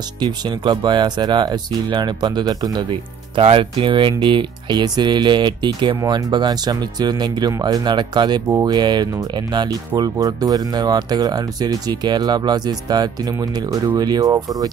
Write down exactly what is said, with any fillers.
First division ക്ലബായ സര F സിയിലാണ് പന്ത് തട്ടുന്നത്. താരത്തിനു വേണ്ടി I S എല്ലിലെ A T K Mohan Bagan ശ്രമിച്ചിരുന്നെങ്കിലും അത് നടക്കാതെ പോവുകയായിരുന്നു. എന്നാൽ ഇപ്പോൾ പുറത്തു വരുന്ന വാർത്തകൾ അനുസരിച്ച് കേരള ബ്ലാസ്റ്റേഴ്സ് താരത്തിനു മുന്നിൽ ഒരു വലിയ ഓഫർ